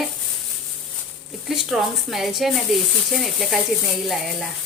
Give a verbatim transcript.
એટલી strong smell છે ને, દેશી છે ને, એટલે કાલથી જ નહીં લાયેલા.